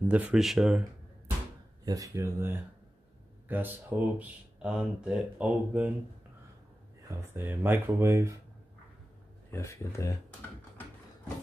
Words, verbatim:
the freezer. You have here the gas hose and the oven. You have the microwave. You have here the